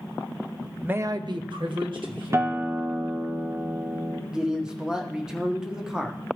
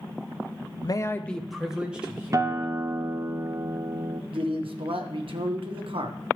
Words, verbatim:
May I be privileged to hear? Gideon Spilett returned to the car.